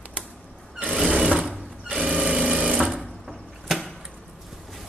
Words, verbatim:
(no speech)